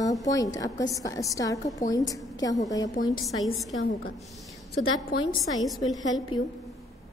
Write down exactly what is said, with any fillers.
Point uh, आपका star का point क्या होगा या पॉइंट साइज क्या होगा. So that point size will help you